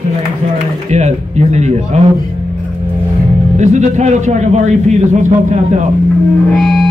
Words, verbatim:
I'm sorry. Yeah, you're an idiot. Oh, this is the title track of our E P. This one's called Tapped Out.